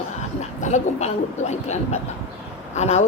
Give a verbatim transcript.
தனக்கும் பணம் கொடுத்து வாங்கிக்கலான்னு பார்த்தான். ஆனால்